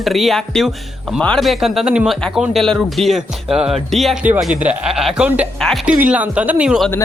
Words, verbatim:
reactive ಮಾಡಬೇಕಂತಂದ್ರೆ ನಿಮ್ಮ account ಎಲ್ಲರೂ D ಡಿಆಕ್ಟಿವ್ ಆಗಿದ್ದರೆ, ಅಕೌಂಟ್ ಆ್ಯಕ್ಟಿವ್ ಇಲ್ಲ ಅಂತಂದ್ರೆ ನೀವು ಅದನ್ನು